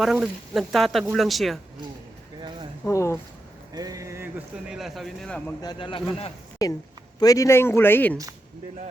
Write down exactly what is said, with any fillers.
Parang nag, nagtatago lang siya. Oo, kaya nga. Oo. Eh, gusto nila, sabi nila, magdadala ka na. Pwede na yung gulayin. Hindi na.